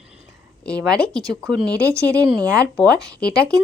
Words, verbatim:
এবারে কিছুক্ষণ নেড়ে চেড়ে নেওয়ার পর এটা কিন্তু